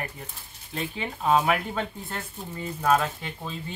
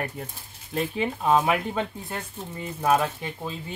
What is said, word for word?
लेकिन multiple pieces की उम्मीद ना रखें, कोई भी